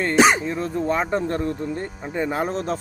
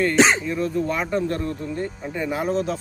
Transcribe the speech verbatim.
ఈరోజు వాడటం జరుగుతుంది. అంటే నాలుగో దఫా